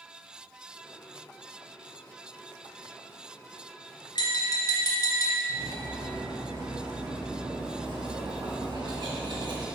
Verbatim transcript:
(no speech)